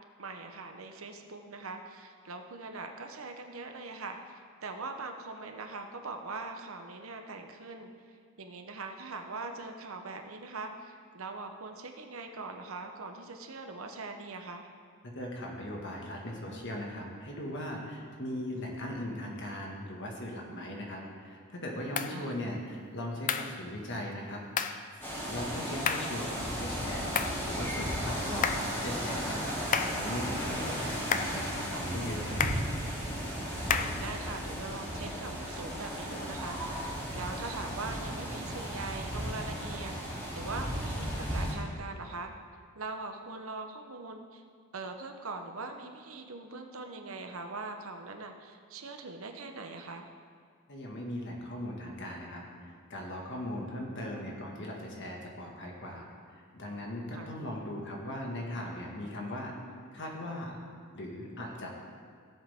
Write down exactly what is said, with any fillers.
ใหม่อะค่ะในเฟซบุ๊กนะคะแล้วเพื่อนอะก็แชร์กันเยอะเลยอะค่ะแต่ว่าบางคอมเมนต์นะคะก็บอกว่าข่าวนี้เนี่ยแต่งขึ้นอย่างนี้นะคะถ้าหากว่าเจอข่าวแบบนี้นะคะเราอะควรเช็คยังไงก่อนนะคะก่อนที่จะเชื่อหรือว่าแชร์ดีอะคะถ้าเจอข่าวนโยบายรัฐในโซเชียลนะครับให้ดูว่ามีแหล่งอ้างอิงทางการหรือว่าสื่อหลักไหมนะครับถ้าเกิดว่ายังไม่ชัวร์เนี่ยลองเช็คกับศูนย์วิจัยนะครับลองเช็คให้ชัวร์ก่อนที่จะแชร์หรือว่าสื่อภาพกรองเช่นนี่ได้ค่ะเดี๋ยวเราลองเช็คกับศูนย์แบบนี้ดูนะคะแล้วถ้าหากว่ายังไม่มีสื่อใหญ่ลงรายละเอียดหรือว่าไม่มีภาษาทางการเหรอคะเราอะควรรอข้อมูล เอ่อเพิ่มก่อนหรือว่ามีวิธีดูเบื้องต้นยังไงอะคะว่าเขานั้นน่ะเชื่อถือได้แค่ไหนอะคะถ้ายังไม่มีแหล่งข้อมูลทางการนะครับการรอข้อมูลเพิ่มเติมเนี่ยก่อนที่เราจะแชร์จะปลอดภัยกว่าดังนั้นก็ต้องค่ะลองดูครับว่าในข่าวเนี่ยมีคำว่าคาดว่าหรืออาจจะ